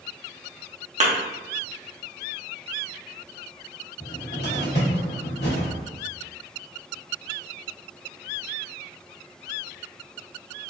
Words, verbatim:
(no speech)